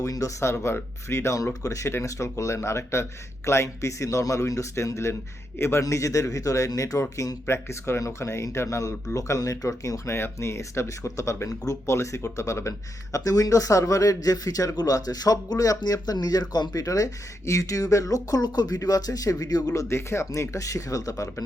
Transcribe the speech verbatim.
Windows server free download করে সেটা install করলেন, আর একটা ক্লায়েন্ট পিসি নর্মাল উইন্ডোজ টেন দিলেন। এবার নিজেদের ভিতরে নেটওয়ার্কিং প্র্যাকটিস করেন, ওখানে ইন্টারনাল লোকাল নেটওয়ার্কিং ওখানে আপনি এস্টাবলিশ করতে পারবেন, গ্রুপ পলিসি করতে পারবেন। আপনি উইন্ডোজ সার্ভারের যে ফিচারগুলো আছে সবগুলোই আপনি আপনার নিজের কম্পিউটারে ইউটিউবে লক্ষ লক্ষ ভিডিও আছে, সেই ভিডিওগুলো দেখে আপনি এটা শিখে ফেলতে পারবেন।